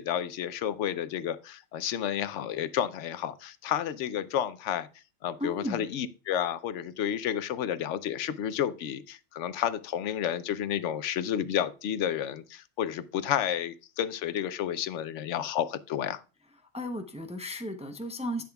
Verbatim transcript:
到一些社会的这个呃新闻也好，也状态也好，他的这个状态。啊，比如说他的嗯，意志啊，或者是对于这个社会的了解，是不是就比可能他的同龄人，就是那种识字率比较低的人，或者是不太跟随这个社会新闻的人要好很多呀？哎，我觉得是的，就像